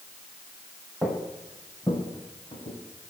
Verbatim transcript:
(no speech)